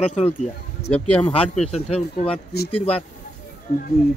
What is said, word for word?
personal किया, जबकि हम हार्ट पेशेंट हैं, उनको बात तीन तीन बार